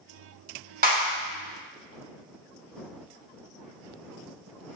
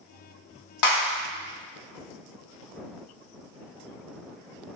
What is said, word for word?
(no speech)